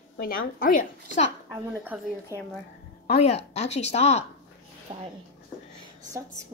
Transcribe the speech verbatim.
Wait, now? Arya, stop. I want to cover your camera. Arya, actually stop. Fine. Stop.